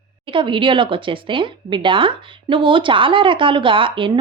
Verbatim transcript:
ఇక వీడియోలోకి వచ్చేస్తే, బిడ్డ నువ్వు చాలా రకాలుగా ఎన్నో